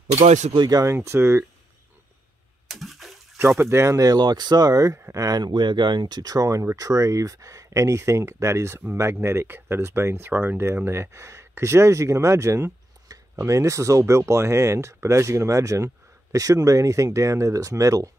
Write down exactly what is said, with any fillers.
we're basically going to drop it down there like so, and we're going to try and retrieve anything that is magnetic that has been thrown down there. Because as you can imagine, I mean, this is all built by hand, but as you can imagine, there shouldn't be anything down there that's metal.